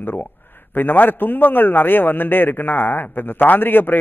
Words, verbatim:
வந்துருவோம். இப்போ இந்த மாதிரி துன்பங்கள் நிறைய வந்துட்டே இருக்குன்னா, இப்போ இந்த தாந்திரிக பிரயோகம்